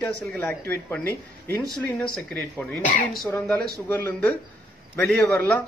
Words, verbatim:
Beta செல்களை activate பண்ணி இன்சுலினை secrete பண்ணும். இன்சுலின் சுரந்தாலே சுகர்ல இருந்து வெளியே வரலாம்.